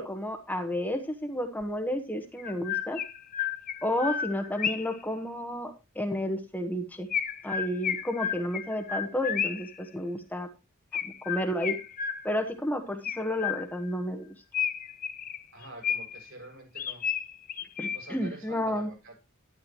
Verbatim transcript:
como a veces en guacamole, si es que me gusta, o si no, también lo como en el ceviche. Ahí como que no me sabe tanto, y entonces pues me gusta comerlo ahí. Pero así como por sí solo, la verdad no me gusta. Ajá, como que sí, realmente no. O sea, no eres fan del No, aguacate.